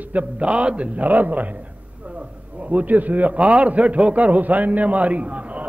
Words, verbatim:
इस्तिबदाद लरज़ रहे, कुछ इस विकार से ठोकर हुसैन ने मारी।